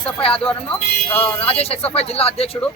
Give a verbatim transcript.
SFI ఆధ్వర్యంలో Rajesh SFI జిల్లా అధ్యక్షుడు